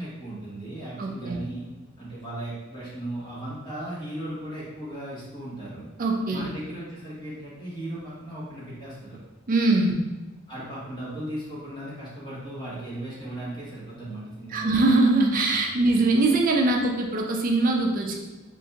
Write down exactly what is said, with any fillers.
ఎక్కువుంటుంది. Action okay. గాని, అంటే వాళ్ళ ఎక్స్‌ప్రెషను అవంతా హీరోలు కూడా ఎక్కువగా ఇస్తూ ఉంటారు. ఓకే. మన దగ్గరొచ్చేసరికి ఏంటంటే, హీరో పక్కన ఒకడిని పెట్టేస్తాడు. హ్మ్. ఆడు పాపం డబ్బులు తీసుకోకుండానే కష్టపడుతూ వాడికి ఎలివేషన్ ఇవ్వడానికే సరిపోద్దనమాట సినిమా మొత్తం. నిజమే. నిజంగానే నాకొక ఇప్పుడొక సినిమా గుర్తొచ్చింది.